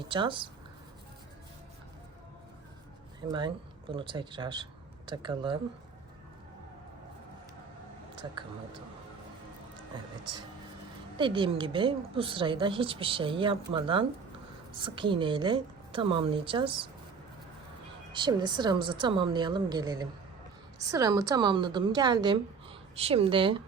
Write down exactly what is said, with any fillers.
yapacağız. Hemen bunu tekrar takalım. Takamadım. Evet. Dediğim gibi bu sırayı da hiçbir şey yapmadan sık iğne ile tamamlayacağız. Şimdi sıramızı tamamlayalım, gelelim. Sıramı tamamladım, geldim. Şimdi